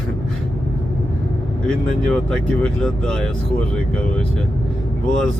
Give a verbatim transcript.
Він на нього так і виглядає, схожий, коротше. Була